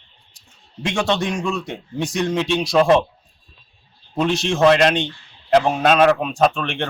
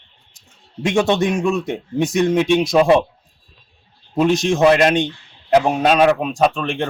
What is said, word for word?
বিগত দিনগুলোতে মিছিল মিটিং সহ পুলিশি হয়রানি এবং নানা রকম ছাত্রলীগের